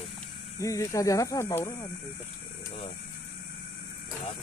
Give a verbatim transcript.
Ini saya diharapkan Pak Uran.